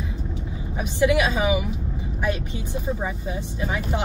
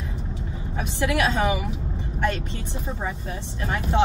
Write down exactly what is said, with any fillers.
I was sitting at home, I ate pizza for breakfast, and I thought